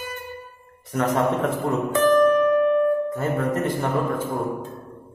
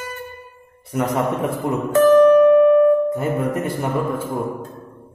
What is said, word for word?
senar satu fret sepuluh. Saya berhenti di senar dua fret sepuluh.